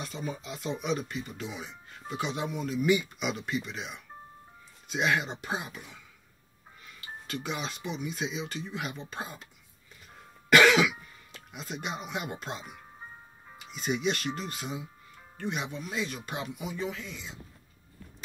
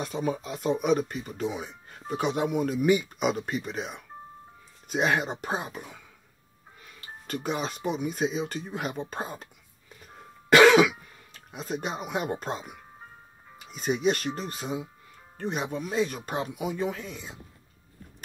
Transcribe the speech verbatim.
I saw, my, I saw other people doing it because I wanted to meet other people there. See, I had a problem. To God spoke to me. He said, L T, you have a problem. I said, God, I don't have a problem. He said, yes, you do, son. You have a major problem on your hand.